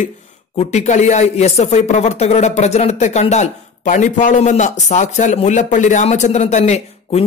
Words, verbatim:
കുട്ടിക്കളിയായി S F I പ്രവർത്തകരുടെ പ്രചരണത്തെ കണ്ടാൽ പണിപാളുമെന്ന സാക്ഷാൽ മുല്ലപ്പള്ളി രാമചന്ദ്രൻ തന്നെ